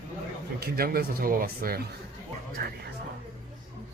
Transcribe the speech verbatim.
좀 긴장돼서 적어봤어요. 자리에서